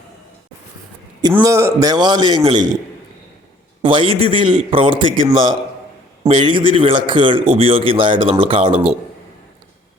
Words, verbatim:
ഇന്ന് ദേവാലയങ്ങളിൽ വൈദ്യുതിയിൽ പ്രവർത്തിക്കുന്ന മെഴുകുതിരി വിളക്കുകൾ ഉപയോഗിക്കുന്നതായിട്ട് നമ്മൾ കാണുന്നു.